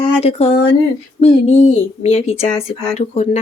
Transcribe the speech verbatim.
ค่ะทุกคนมื้อนี้เมียพี่จ้าสิพาทุกคนนะ